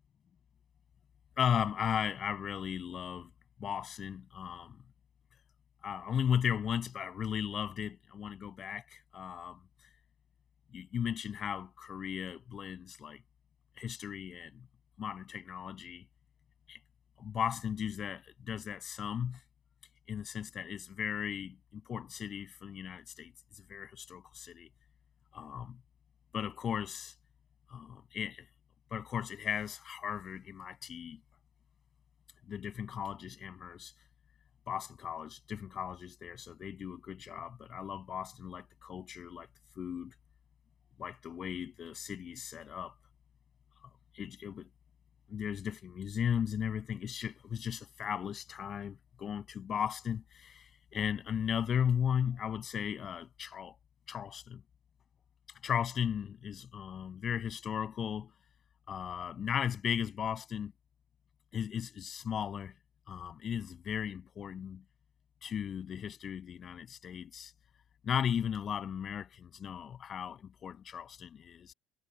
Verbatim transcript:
Um, I I really loved Boston. Um, I only went there once, but I really loved it. I want to go back. Um, you, you mentioned how Korea blends like history and modern technology. Boston does that does that some in the sense that it's a very important city for the United States. It's a very historical city, um, but of course, um, it, but of course, it has Harvard, M I T, the different colleges, Amherst, Boston College, different colleges there. So they do a good job. But I love Boston, like the culture, like the food, like the way the city is set up. Um, it, it would there's different museums and everything. It's just, it was just a fabulous time going to Boston. And another one, I would say, uh, Charl- Charleston. Charleston is um, very historical, uh, not as big as Boston. It, it's, it's smaller. Um, it is very important to the history of the United States. Not even a lot of Americans know how important Charleston is.